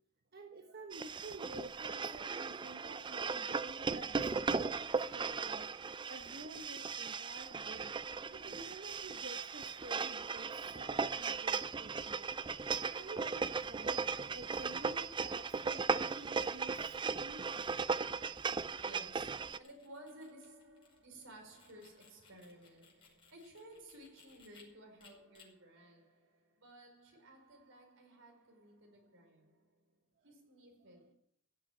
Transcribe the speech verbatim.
And if I'm looking lately, I am thinking about daily life challenges that have ruined my entire day. Even when we get to school, it feels breathtaking. I have one friend who genuinely accidentally missed one class. Yes, and it was a dis- disastrous experiment. I tried switching her to a healthier brand, but she acted like I had committed a crime. He sniffed it,